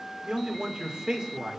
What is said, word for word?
You only want your face white.